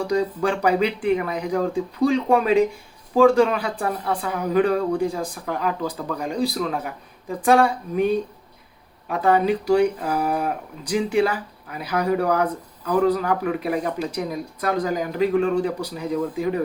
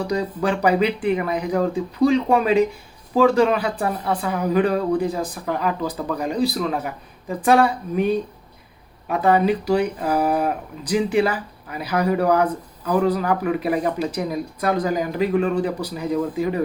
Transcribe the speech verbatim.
होतोय, भरपाई भेटते का नाही ह्याच्यावरती फुल कॉमेडी पोट धरून हातचा असा हा व्हिडिओ उद्याच्या सकाळ आठ वाजता बघायला विसरू नका. तर चला मी आता निघतोय जयंतीला आणि हा व्हिडिओ आज आवर्जून अपलोड केला की आपलं चॅनल चालू झालं आणि रेग्युलर उद्यापासून ह्याच्यावरती व्हिडिओ